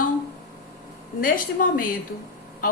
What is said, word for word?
Neste momento,